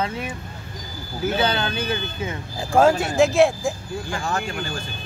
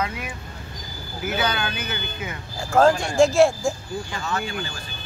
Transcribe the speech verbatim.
रानी, दीदा रानी के पीछे है। कौन सी? देखिए,